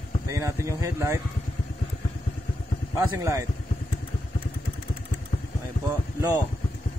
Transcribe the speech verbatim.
Tayin natin yung headlight. Passing light. Okay po, low.